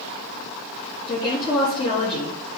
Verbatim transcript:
To get into osteology,